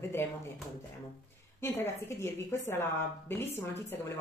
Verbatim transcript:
vedremo e valuteremo. Niente ragazzi, che dirvi, questa era la bellissima notizia che volevo